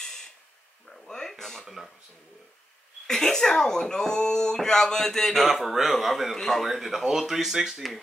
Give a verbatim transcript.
Bro, what? Yeah, I'm about to knock on some wood. He said, I want no drama today. Nah, for real. I've been in the car where I did the whole three sixty.